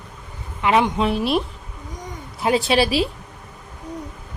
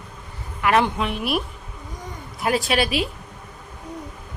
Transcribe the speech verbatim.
আরাম হয়নি, তাহলে ছেড়ে দিই।